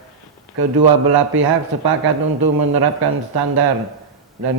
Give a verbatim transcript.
kedua belah pihak sepakat untuk menerapkan standar dan